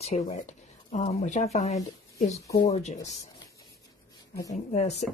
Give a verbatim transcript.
to it, um, which I find is gorgeous. I think this